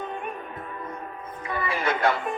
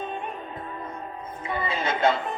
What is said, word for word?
Xin lịch động.